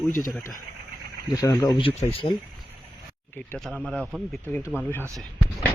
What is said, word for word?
ওই যে জায়গাটা যেটা আমরা অভিযোগ পাইছিলাম, গেটটা তালা মারা, এখন ভিতরে কিন্তু মানুষ আছে।